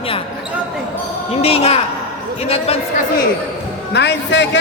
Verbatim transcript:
Hindi nga. In advance kasi. nine seconds.